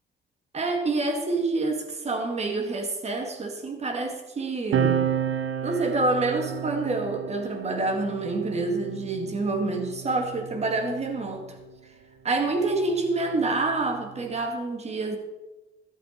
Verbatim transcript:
É, e esses dias que são meio recesso, assim, parece que, não sei, pelo menos quando eu, eu trabalhava numa empresa de desenvolvimento de software, eu trabalhava remoto. Aí muita gente emendava, pegava um dia